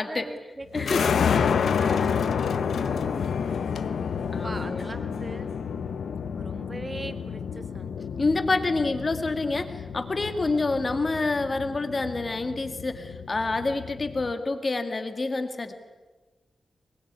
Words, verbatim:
அதெல்லாம் வந்து ரொம்பவே பிடிச்ச சாங். இந்த பாட்டை நீங்கள் இவ்வளோ சொல்கிறீங்க, அப்படியே கொஞ்சம் நம்ம வரும்பொழுது அந்த நைன்டிஸ் அதை விட்டுட்டு இப்போ டூ கே அந்த விஜயகாந்த் சார்